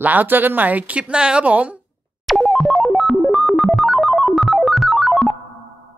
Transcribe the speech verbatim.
แล้วเจอกันใหม่คลิปหน้าครับผม